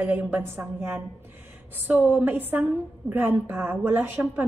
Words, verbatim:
yung bansang yan. So, may isang grandpa, wala siyang pamilya.